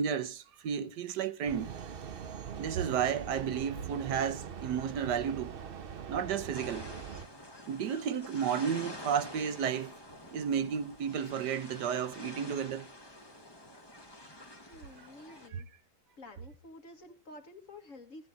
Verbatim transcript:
Strangers fe- feels like friend. This is why I believe food has emotional value too, not just physical. Do you think modern fast-paced life is making people forget the joy of eating together? Hmm, maybe planning food is important for healthy